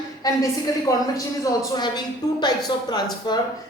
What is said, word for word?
and basically convection is also having two types of transfer.